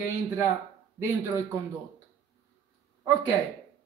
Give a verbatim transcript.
che entra dentro il condotto. Ok,